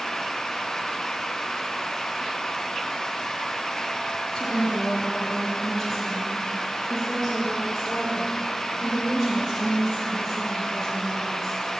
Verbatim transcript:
Before the lights started, individuals only sat beside each other.